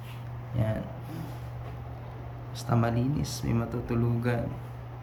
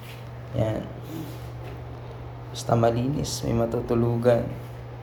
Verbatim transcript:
Yan. Basta malinis, may matutulugan.